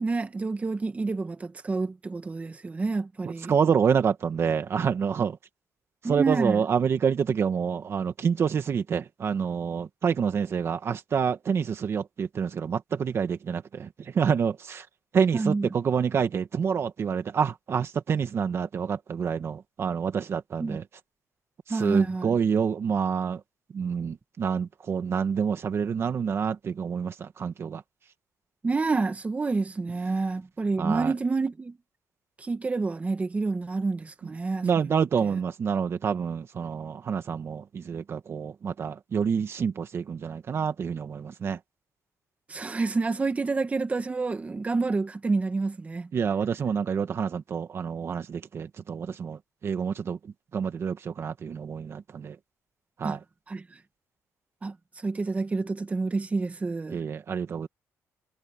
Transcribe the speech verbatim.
ね、状況にいればまた使うってことですよね、やっぱま、使り。わざるを得なかったんで、あの、それこねそアメリカに行った時はもう、あの、緊張しすぎて、あの、体育の先生が明日テニスするよって言ってるんですけど、全く理解できてなくて、あの、テニえ。うスってん。黒板に書いて、トゥモローって言われて、あ、明日テニスなんだって分かったぐらいの、あの、私だったうん。んで、すっはいはいはい。ごいよ、まあ、うん、なんこう、なんでも喋れるようになるんだなっていうか思いました、環境が。ねえ、すごいですね。やっぱり毎はい。日毎日聞いてればね、できるようになるんですかね、そな、れっなると思いて。ます。なので、多分、その、花さんもいずれかこう、またより進歩していくんじゃないかなというふうに思いますね。そうですね、あ、そう言っていただけると私も頑張る糧になりますね。いや、私もなんかいろいろと花さんと、あの、お話できて、ちょっと私も英語もちょっと頑張って努力しようかなというふうに思いになったんで、はあ、い。はいはい。あ、そう言っていただけるととても嬉しいです。いえいえ、ありがとうご